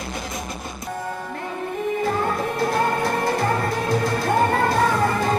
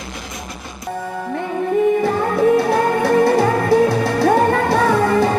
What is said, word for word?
(no speech)